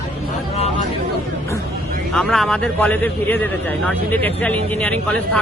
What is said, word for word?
আমরা আমাদের কলেজে ফিরে যেতে চাই। Narsingdi textile engineering college